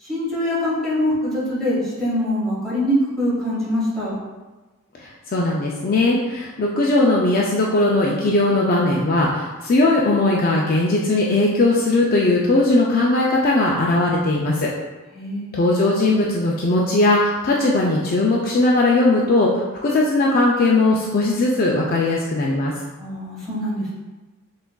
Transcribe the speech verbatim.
身長や関係も複雑で視点も分かりにくく感じました。そうなんですね。六条の見やすどころの生き量の場面は、強い思いが現実に影響するという当時の考え方が現れています。へえ。登場人物の気持ちや立場に注目しながら読むと、複雑な関係も少しずつわかりやすくなります。ああ、そうなんです。